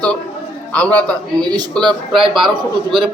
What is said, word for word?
তো আমরা স্কুলে প্রায় বারো ফুট উঁচু করে